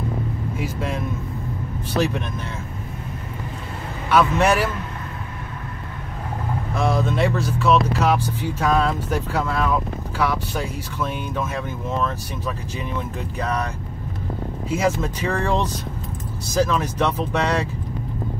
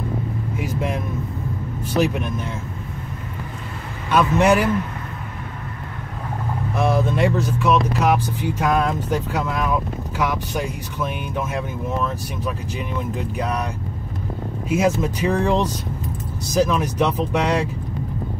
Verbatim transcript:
he's been sleeping in there. I've met him. Uh, the neighbors have called the cops a few times. They've come out. The cops say he's clean, don't have any warrants, seems like a genuine good guy. He has materials sitting on his duffel bag